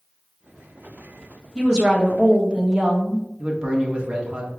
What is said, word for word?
He was rather old and young. He would burn you with red hot